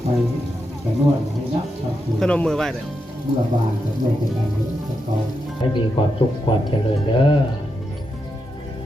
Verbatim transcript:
ไปไปนวดให้นับขนมมือไหว้เลยเมื่อบานจะไม่เป็นอะไรจะต่อให้มีความสุขความเจริญเด้อ